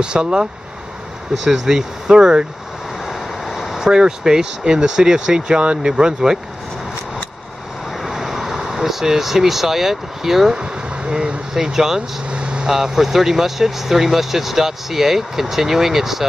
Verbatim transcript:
Musalla. This is the third prayer space in the city of Saint John, New Brunswick. This is Himi Syed here in Saint John's uh, for thirty Masjids, thirty masjids dot c a, continuing its uh,